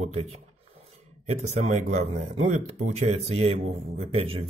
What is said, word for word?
работать. Это самое главное. Ну, это получается, я его, опять же,